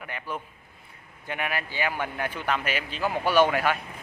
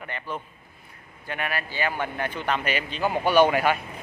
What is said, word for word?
rất đẹp luôn. Cho nên anh chị em mình sưu tầm thì em chỉ có một cái lô này thôi.